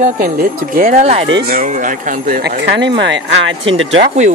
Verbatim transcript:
You can live together like this. No, I can't. I, I can't in my eye in the dark view.